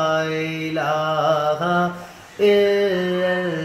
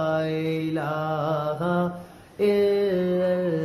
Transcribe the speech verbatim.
ইলাহা